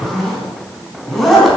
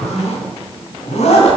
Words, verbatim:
(no speech)